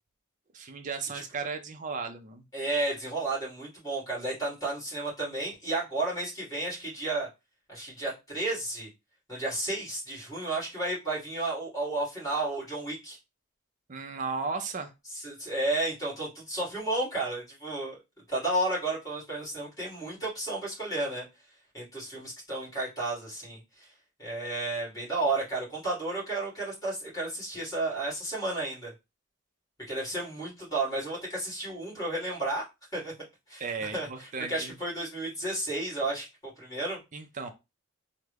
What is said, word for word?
Filme de ação, esse cara é desenrolado, mano. É, desenrolado, é muito bom, cara. Daí tá, tá no cinema também. E agora, mês que vem, acho que dia, acho que dia treze, no dia seis de junho, eu acho que vai, vai vir ao, ao, ao final, o John Wick. Nossa, C- É, então, tô tudo só filmão, cara. Tipo, tá da hora agora, pelo menos pra ir no cinema, que tem muita opção pra escolher, né? Entre os filmes que estão em cartaz, assim. É bem da hora, cara. O Contador eu quero, eu quero, estar- eu quero assistir essa, essa semana ainda. Porque deve ser muito da hora. Mas eu vou ter que assistir o um pra eu relembrar. é Porque acho que importante. foi em dois mil e dezesseis, eu acho que foi o primeiro. Então.